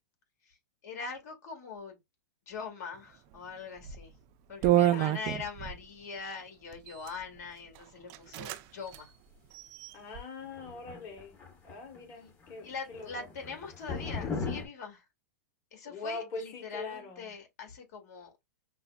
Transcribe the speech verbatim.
Era algo como Yoma o algo así. Porque mi Joana, hermana ok. era María y yo Joana, y entonces le pusimos Yoma. Ah, órale. Ah, mira, qué, Y la, qué la loco. tenemos todavía, sigue viva. Eso fue Wow, pues sí, claro. literalmente hace como